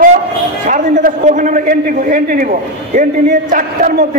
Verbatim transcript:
সাড়ে তিনটা দশ ওখানে আমরা এন্ট্রি এন্ট্রি নিব এন্ট্রি নিয়ে চারটার মধ্যে